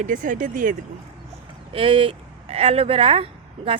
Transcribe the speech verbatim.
সাইডে সাইডে দিয়ে দেব। এই অ্যালোভেরা গাছ